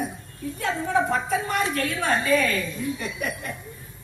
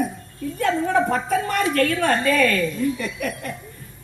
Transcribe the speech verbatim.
നിങ്ങളുടെ ഭക്തന്മാർ ചെയ്യുന്നതല്ലേ?